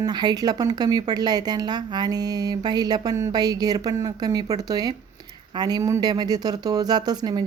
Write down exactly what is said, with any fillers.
हाईटला पण कमी पडला आहे त्यांना आणि बाईला पण बाई घेर पण कमी पडतो आहे आणि मुंड्यामध्ये तर तो जातच नाही म्हणजे